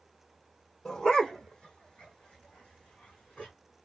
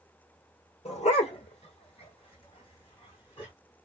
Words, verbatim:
(no speech)